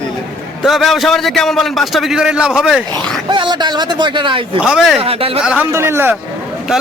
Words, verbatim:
তো ব্যবসা বাণিজ্য কেমন বলেন? পাঁচটা বিক্রি করে লাভ হবে? আল্লাহ ডাল ভাতের পয়সা নাই হবে আলহামদুলিল্লাহ।